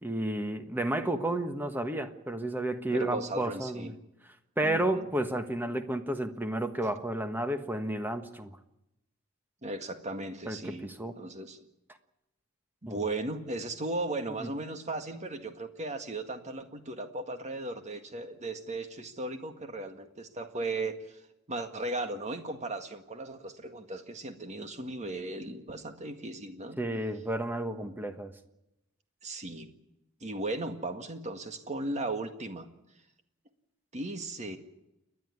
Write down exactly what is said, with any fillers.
Y de Michael Collins no sabía, pero sí sabía que Pero iba Buzz Aldrin Buzz Aldrin. sí. Pero Mm, pues al final de cuentas el primero que bajó de la nave fue Neil Armstrong, exactamente, fue el que sí. pisó. Entonces, Mm. bueno, ese estuvo, bueno, más o Ujú. menos fácil, pero yo creo que ha sido tanta la cultura pop alrededor de, heche- de este hecho histórico que realmente esta fue más regalo, ¿no? En comparación con las otras preguntas que sí han tenido su nivel bastante difícil, Sí, ¿no? fueron algo complejas. Sí. Y bueno, vamos entonces con la última. Dice.